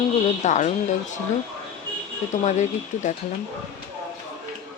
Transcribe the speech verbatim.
গুলো দারুণ লাগছিল, তো তোমাদেরকে একটু দেখালাম।